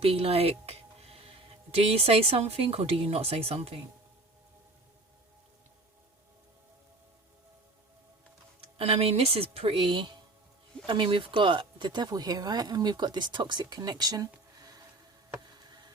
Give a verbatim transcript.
be like, do you say something or do you not say something? And I mean, this is pretty, I mean, we've got the devil here, right? And we've got this toxic connection.